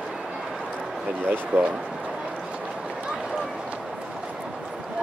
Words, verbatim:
Aliás, quoi.